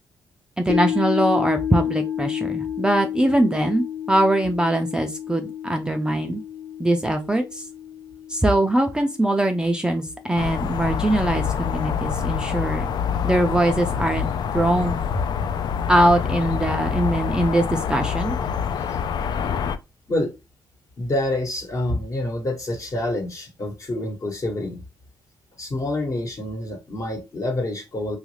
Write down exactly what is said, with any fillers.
international law, or public pressure. But even then, power imbalances could undermine these efforts. So, how can smaller nations and marginalized communities ensure their voices aren't drowned out in the in, in in this discussion? Well, that is, um, you know, that's a challenge of true inclusivity. Smaller nations might leverage global